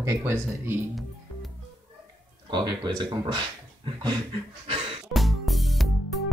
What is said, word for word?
qualquer coisa e... Qualquer coisa comprou.